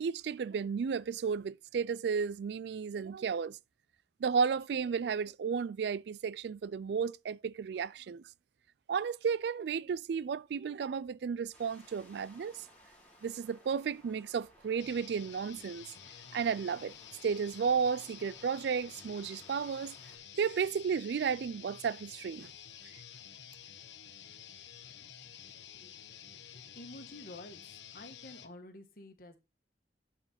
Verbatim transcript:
Each day could be a new episode with statuses, memes, and chaos. The Hall of Fame will have its own V I P section for the most epic reactions. Honestly, I can't wait to see what people come up with in response to a madness. This is the perfect mix of creativity and nonsense, and I love it. Status wars, secret projects, Moji's powers. We are basically rewriting WhatsApp history. Emoji royals. I can already see it as